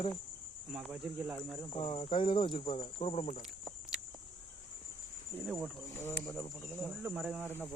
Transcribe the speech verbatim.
வச்சிருக்கல அது மாதிரி தான் கையில தான் வச்சிருப்பாங்க, கூறப்பட மாட்டாங்க. இதே ஓட்டுவாங்க. நல்ல மரம் இருந்தா